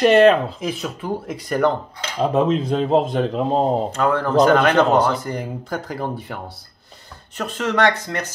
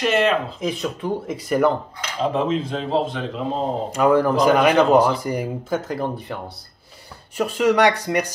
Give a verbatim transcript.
cher et surtout excellent. Ah bah oui, vous allez voir, vous allez vraiment... Ah ouais, non, mais ça n'a rien à voir, hein, c'est une très très grande différence. Sur ce, Max, merci.